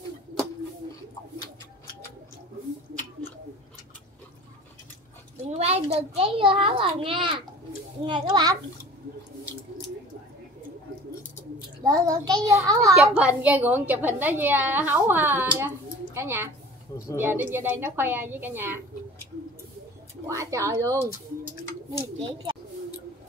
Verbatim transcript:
Mình quay được trái dưa hấu rồi nha. Nè các bạn. Được được trái dưa hấu không? Chụp hình ra ruộng chụp hình đó dưa hấu ha cả nhà. Giờ đi vô đây nó khoe với cả nhà. Quá trời luôn.